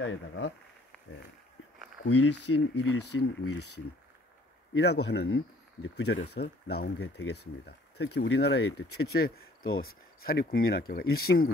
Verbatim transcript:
에다가 구일신, 일일신, 우일신 이라고 하는 이제 구절에서 나온 게 되겠습니다. 특히 우리나라의 최초의 또 사립국민학교가 일신군